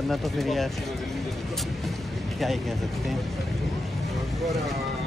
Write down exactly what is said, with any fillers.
वरना तो फिर यार क्या ही कह सकते हैं।